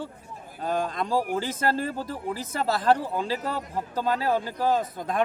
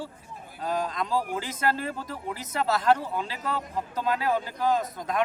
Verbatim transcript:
आम ओडिशा नुहे बोध ओडिशा बाहर अनेक भक्त माने अनेक श्रद्धा